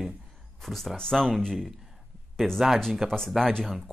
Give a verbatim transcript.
frustração, de pesar, de incapacidade, de rancor.